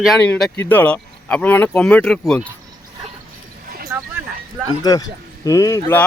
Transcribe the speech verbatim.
जानी एटा कि दल आपण माने कमेंट रे कहंतु हम तो हम्म